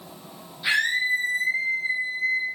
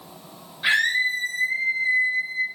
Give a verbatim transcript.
(no speech)